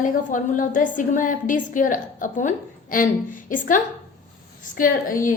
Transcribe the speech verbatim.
का फॉर्मूला होता है sigma F D square upon N, इसका स्क्वायर ये